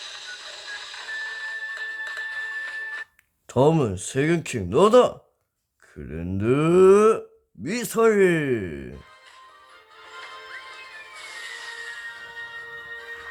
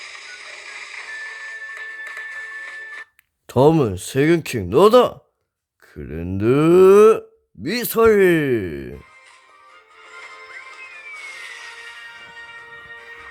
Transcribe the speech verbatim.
다음은 세균킹 너다. 그랜드 미사일.